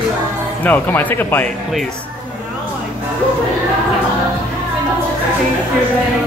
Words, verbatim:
No, come on, take a bite, please.